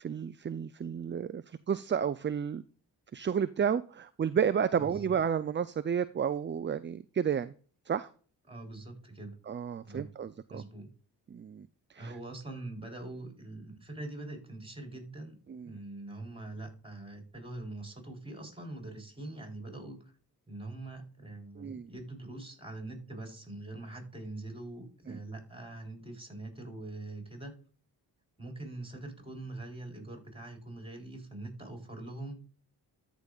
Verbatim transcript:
في ال في ال في ال في القصة أو في ال في الشغل بتاعه، والباقي بقى تابعوني بقى على المنصة ديّة أو يعني كده يعني، صح؟ اه بالظبط كده. آه، فهمت اه قصدك آه. مظبوط. إمم، هو أصلا بدأوا الفكرة دي بدأت تنتشر جدا، إمم، إن هما لأ آه، اتجهوا للمنصات، وفي أصلا مدرسين يعني بدأوا إن هما آه، إمم، يدوا دروس على النت بس من غير ما حتى ينزلوا. إمم، آه، لأ هندي في سناتر وكده. ممكن سناتر تكون غالية، الإيجار بتاعها يكون غالي، فالنت أوفر لهم